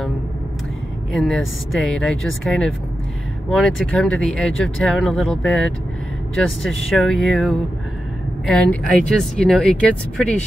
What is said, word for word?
um, in this state. I just kind of wanted to come to the edge of town a little bit just to show you. And I just, you know, it gets pretty